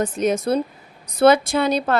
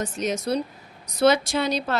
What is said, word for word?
बसली असून स्वच्छ आणि